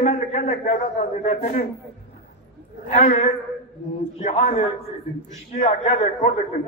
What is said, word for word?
Gelek Devlet Hazretlerinin evet cihanı işkiya gelek kurdukun